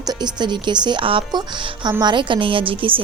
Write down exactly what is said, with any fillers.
तो इस तरीके से आप हमारे कन्हैया जी की